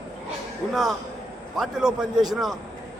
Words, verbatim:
ఉన్న పార్టీలో పనిచేసిన